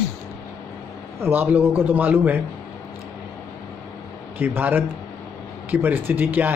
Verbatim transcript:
अब आप लोगों को तो मालूम है कि भारत की परिस्थिति क्या